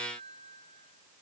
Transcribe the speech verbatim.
(no speech)